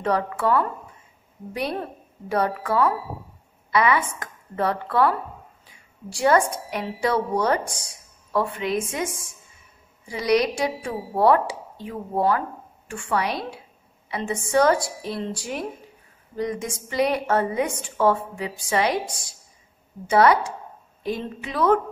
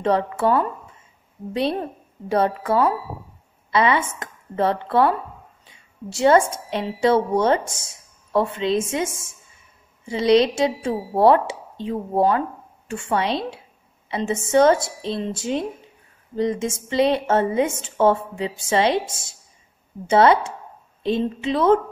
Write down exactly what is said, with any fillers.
dot com, bing dot com, ask dot com. Just enter words or phrases related to what you want to find, and the search engine will display a list of websites that include